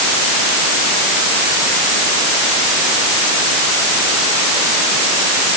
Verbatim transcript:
(no speech)